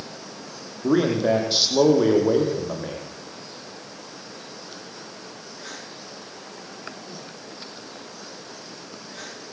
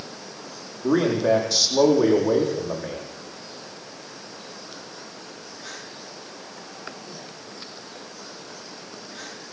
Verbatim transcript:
Brian backed slowly away from the man.